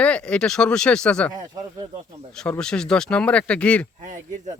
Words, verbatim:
এটা সর্বশেষ চাচা? হ্যাঁ, সর্বশেষ দশ নম্বর। সর্বশেষ দশ নম্বর একটা গির। হ্যাঁ, গির জাত।